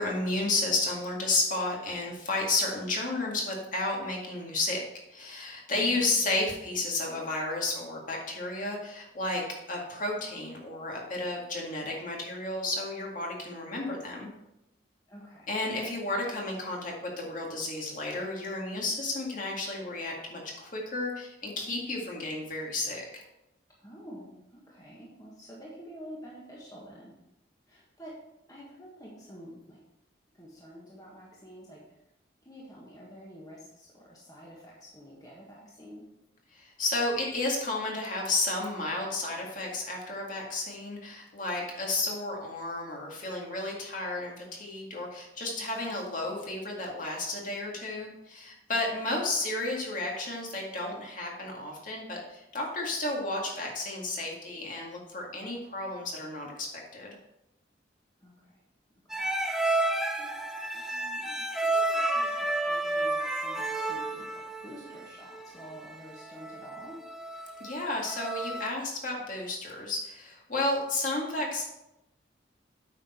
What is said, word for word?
immune system learn to spot and fight certain germs without making you sick. They use safe pieces of a virus or bacteria, like a protein or a bit of genetic material, so your body can remember them. And if you were to come in contact with the real disease later, your immune system can actually react much quicker and keep you from getting very sick. So it is common to have some mild side effects after a vaccine, like a sore arm or feeling really tired and fatigued, or just having a low fever that lasts a day or two. But most serious reactions, they don't happen often, but doctors still watch vaccine safety and look for any problems that are not expected. Yeah, so you asked about boosters. Well, some vac-